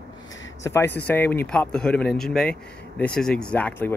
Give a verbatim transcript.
Suffice to say, when you pop the hood of an engine bay, this is exactly what